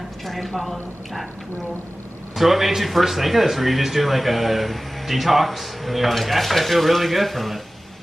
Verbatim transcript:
Try and follow that rule. So what made you first think of this? Were you just doing like a detox and you're like, actually I feel really good from it?